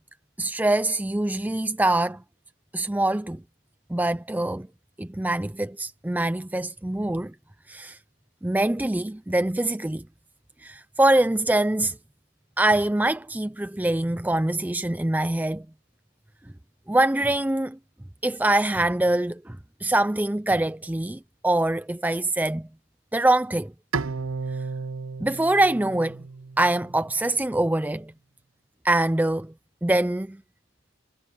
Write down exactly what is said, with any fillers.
Stress usually starts small too, but uh, it manifests manifests more mentally than physically. For instance, I might keep replaying conversation in my head, wondering if I handled something correctly or if I said the wrong thing. Before I know it, I am obsessing over it, and uh, then